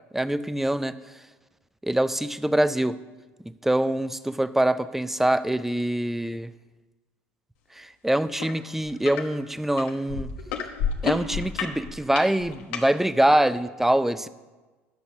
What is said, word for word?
é a minha opinião, né? Ele é o City do Brasil. Então, se tu for parar pra pensar, ele é um time que é um time não é um é um time que, que vai vai brigar ali e tal. Ele